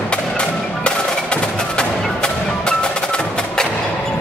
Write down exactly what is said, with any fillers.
(no speech)